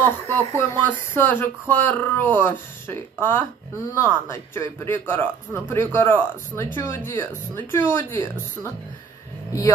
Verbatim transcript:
Ох, какой массажик хороший, а? На ночь, ой, прекрасно, прекрасно, чудесно, чудесно. Я